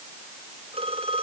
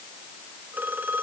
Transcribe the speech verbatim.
(no speech)